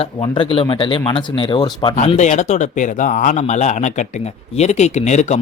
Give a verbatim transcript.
ஒன்றரை கிலோமீட்டர்லேயே மனசுக்கு நிறைய ஒரு ஸ்பாட். அந்த இடத்தோட பேர் தான் ஆனமலை அணைக்கட்டுங்க. இயற்கைக்கு நெருக்கம்